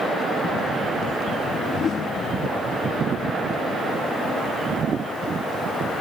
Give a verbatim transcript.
(no speech)